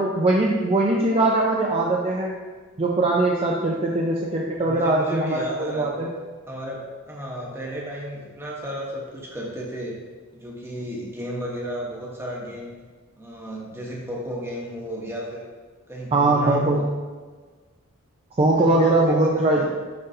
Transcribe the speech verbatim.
वही वही चीज आज हमारी आदतें हैं, जो पुराने एक साथ खेलते थे जैसे क्रिकेट वगैरह, मुझे आज मुझे भी भी हमारे याद भूल है। जाते हैं। और हाँ, पहले टाइम इतना सारा सब कुछ करते थे, जो कि गेम वगैरह बहुत सारा गेम, जैसे खो खो गेम हो या फिर कहीं हाँ खो घूमना खो, हो, खो खो तो ये सब वगैरह गेम बहुत करते ट्राई थे।